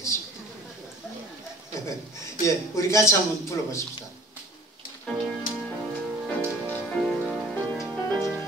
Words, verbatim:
예, 우리 같이 한번 불러보십시다.